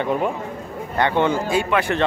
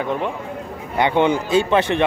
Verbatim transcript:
করব। এখন এই পাশে